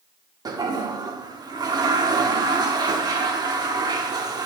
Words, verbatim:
(no speech)